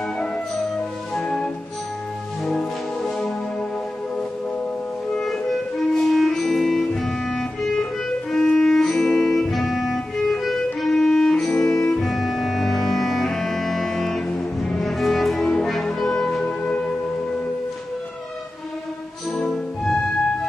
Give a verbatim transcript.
(no speech)